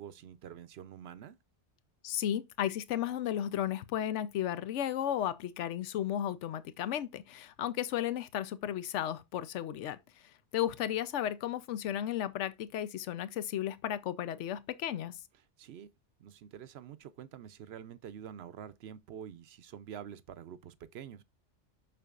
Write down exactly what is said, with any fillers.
o sin intervención humana? Sí, hay sistemas donde los drones pueden activar riego o aplicar insumos automáticamente, aunque suelen estar supervisados por seguridad. ¿Te gustaría saber cómo funcionan en la práctica y si son accesibles para cooperativas pequeñas? Sí, nos interesa mucho. Cuéntame si realmente ayudan a ahorrar tiempo y si son viables para grupos pequeños.